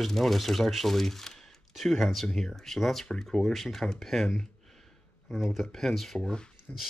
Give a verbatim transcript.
Just noticed there's actually two hats in here, so that's pretty cool. There's some kind of pin. I don't know what that pin's for. Let's